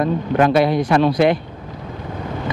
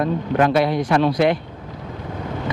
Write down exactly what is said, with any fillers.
Barangay San Jose.